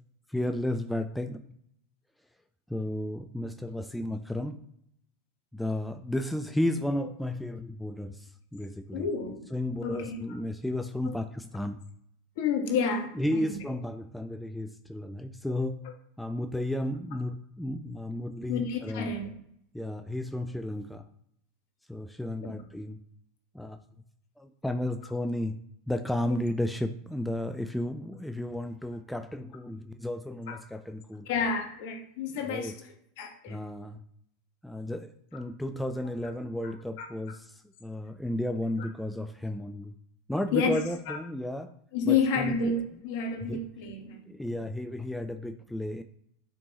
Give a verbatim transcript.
Fearless batting. So mister Wasim Akram. The this is he's one of my favorite bowlers basically. Swing bowlers. means He was from Pakistan. Mm, yeah. He is from Pakistan, whether he is still alive. So uh, Mutayya Mur- uh, Murli Fully Karan. current. Yeah, he's from Sri Lanka. So Sri Lanka team. Uh, M S Dhoni, the calm leadership. The if you if you want to Captain Cool, he's also known as Captain Cool, Yeah, like he's the right? best captain. Uh, uh, the, in two thousand eleven World Cup was uh, India won because of him only. Not because Yes, of him, yeah, but he had a he big he had a he, big play in it. yeah he he had a big play.